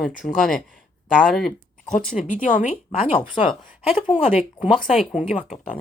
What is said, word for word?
중간에 나를 거치는 미디엄이 많이 없어요. 헤드폰과 내 고막 사이 공기밖에 없다는